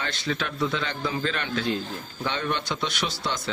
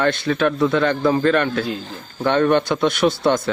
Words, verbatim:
বাইশ লিটার দুধের একদম গ্যারান্টি। জি জি। গাভী বাচ্চা তো সুস্থ আছে।